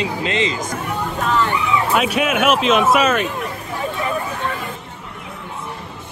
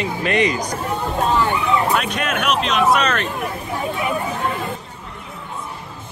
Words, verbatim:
maze. I can't help you, I'm sorry.